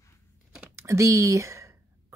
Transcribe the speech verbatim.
the